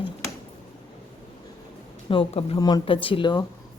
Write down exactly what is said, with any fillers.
নৌকা ভ্রমণটা ছিল